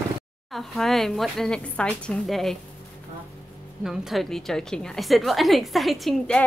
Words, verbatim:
Home, what an exciting day. Huh? No, I'm totally joking. I said what an exciting day.